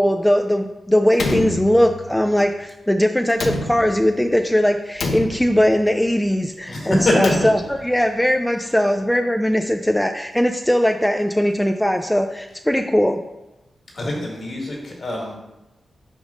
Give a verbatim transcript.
the, the, the way things look, um, like the different types of cars. You would think that you're like in Cuba in the eighties and stuff. So yeah, very much so. It's very reminiscent to that. And it's still like that in twenty twenty-five. So it's pretty cool. I think the music, um,